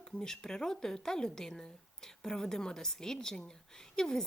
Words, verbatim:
між природою та людиною. Проведемо дослідження і визначимо,